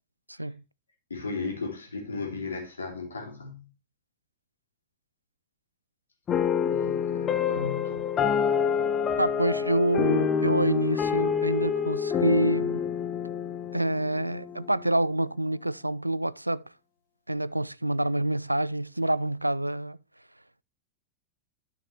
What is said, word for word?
Sim. E foi aí que eu percebi que não havia eletricidade em casa. Pois eu, eu ao início ainda consegui eh, epá, ter alguma comunicação pelo WhatsApp. Ainda consegui mandar umas mensagens, demorava um bocado a,